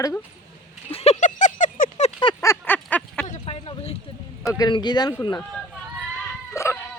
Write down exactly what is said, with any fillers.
అడుగు ఓకే నేను గీద అనుకున్నా